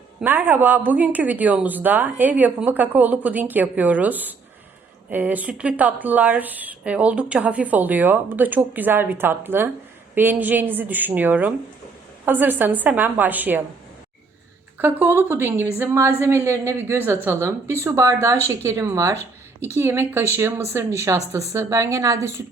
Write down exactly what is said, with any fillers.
Merhaba, bugünkü videomuzda ev yapımı kakaolu puding yapıyoruz. E, sütlü tatlılar e, oldukça hafif oluyor. Bu da çok güzel bir tatlı. Beğeneceğinizi düşünüyorum. Hazırsanız hemen başlayalım. Kakaolu pudingimizin malzemelerine bir göz atalım. Bir su bardağı şekerim var. iki yemek kaşığı mısır nişastası. Ben genelde süt